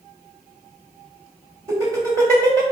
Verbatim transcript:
(no speech)